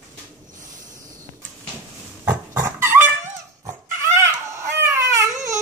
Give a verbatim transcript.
(no speech)